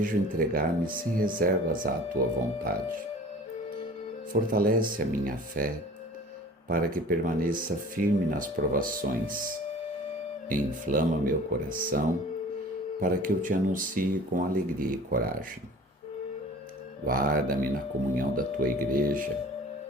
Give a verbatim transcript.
Desejo entregar-me sem reservas à Tua vontade. Fortalece a minha fé para que permaneça firme nas provações. Inflama meu coração para que eu Te anuncie com alegria e coragem. Guarda-me na comunhão da Tua Igreja